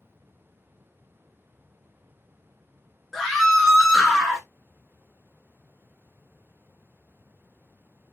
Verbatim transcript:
(no speech)